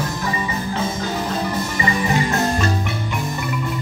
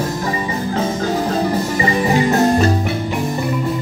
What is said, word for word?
(no speech)